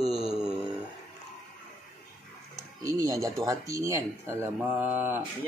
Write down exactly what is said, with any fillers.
Uh, ini yang jatuh hati ni kan. Alamak.